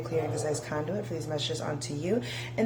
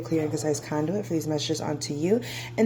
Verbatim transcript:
clear emphasized conduit for these messages onto you. And